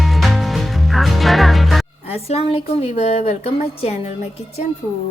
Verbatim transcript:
अस्सलाम वालेकुम Weaver, welcome my channel my kitchen food.